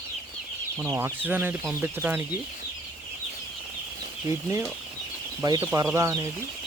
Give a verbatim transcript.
మనం ఆక్సిజన్ అనేది పంపించడానికి వీటిని బయట పరదా అనేది